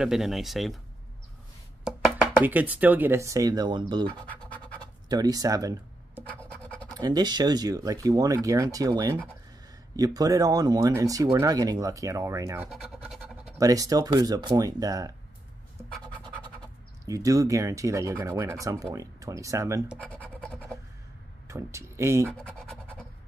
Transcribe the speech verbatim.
have been a nice save. We could still get a save though on blue. thirty-seven. And this shows you, like, you want to guarantee a win. You put it all in one, and see, we're not getting lucky at all right now. But it still proves a point that you do guarantee that you're going to win at some point. twenty-seven. twenty-eight.